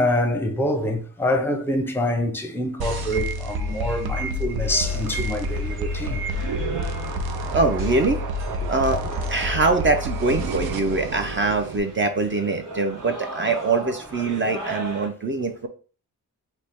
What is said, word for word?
and evolving, I have been trying to incorporate um, more mindfulness into my daily routine. Oh, really? Uh, how that's going for you? I have dabbled in it, uh, but I always feel like I'm not doing it